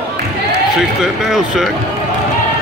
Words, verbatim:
Six third down, check.